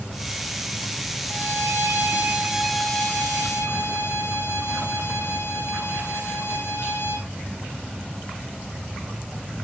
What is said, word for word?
(no speech)